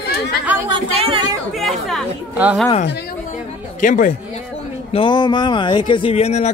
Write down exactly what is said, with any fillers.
Aguantera, empieza. Ajá. ¿Quién pues? No, mamá, es que si viene la